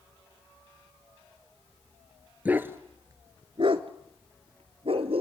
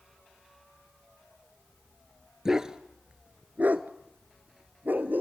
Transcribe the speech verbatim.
(no speech)